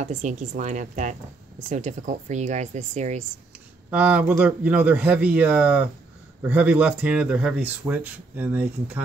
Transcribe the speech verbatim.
about this Yankees lineup that was so difficult for you guys this series? Uh, well, they're you know they're heavy. Uh, they're heavy left-handed. They're heavy switch, and they can kind